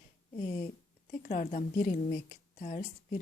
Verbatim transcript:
Ee, tekrardan bir ilmek ters, bir